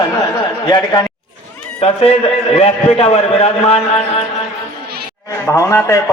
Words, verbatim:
या ठिकाणी तसेच व्यासपीठावर विराजमान भावनाताई